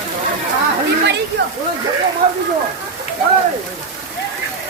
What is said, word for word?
પડી ગયો.